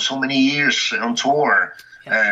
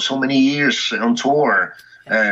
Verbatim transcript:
so many years on tour. Yeah. Uh,